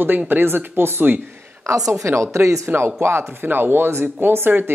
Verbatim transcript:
da empresa que possui ação final três, final quatro, final onze, com certeza